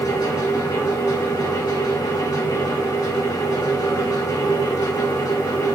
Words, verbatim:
(no speech)